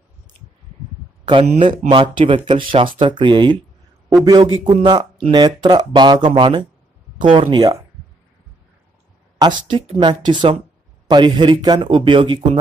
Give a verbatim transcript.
കണ്ണ് മാറ്റിവെക്കൽ ശസ്ത്രക്രിയയിൽ ഉപയോഗിക്കുന്ന നേത്രഭാഗമാണ് കോർണിയ. അസ്റ്റിഗ്മാറ്റിസം പരിഹരിക്കാൻ ഉപയോഗിക്കുന്ന